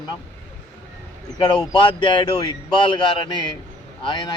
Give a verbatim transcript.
ఇక్కడ ఉపాధ్యాయుడు ఇక్బాల్ గారని ఆయన